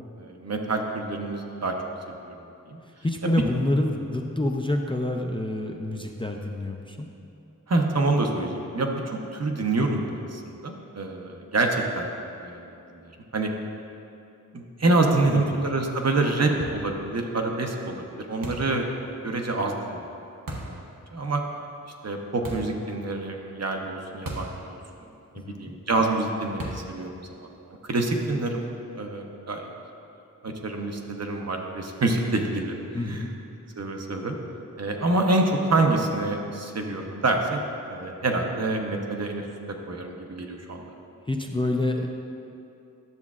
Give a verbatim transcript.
Eee, metal türlerini daha çok seviyorum diyeyim. Hiç Ya, böyle bir bunların zıttı olacak kadar, eee, müzikler dinliyor musun? Heh, tam onu da söyleyecektim. Ya, birçok türü dinliyorum da aslında. Eee, gerçekten, eee, dinlerim. Hani, en az dinlediğim türler arasında böyle rap olabilir, arabesk olabilir. Onları görece az dinliyorum açıkça ama, işte, pop müzik dinlerim, yerli olsun, yabancı olsun, ne bileyim, caz müzik dinlemeyi seviyorum zaman zaman. Klasik dinlerim, eee, gayet. Açarım, listelerim var klasik müzikle ilgili Hı hı. seve seve. Eee, ama en çok hangisini seviyorum dersek, eee, herhâlde metali en üste koyarım gibi geliyor şu anda. Hiç böyle